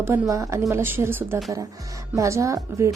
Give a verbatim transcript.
बनवा आणि मला शेअर सुद्धा करा. माझ्या व्हिडिओ